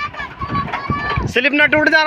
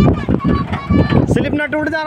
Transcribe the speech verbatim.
slip नट टूट जा